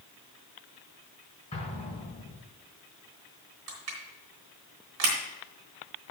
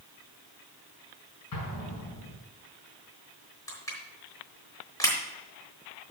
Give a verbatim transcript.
(no speech)